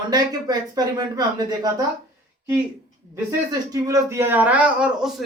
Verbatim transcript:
Thorndike के experiment में हमने देखा था कि विशेष स्टिमुलस दिया जा रहा है और उस